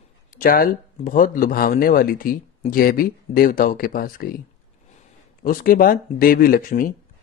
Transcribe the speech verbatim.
चाल बहुत लुभावने वाली थी, यह भी देवताओं के पास गई। उसके बाद देवी लक्ष्मी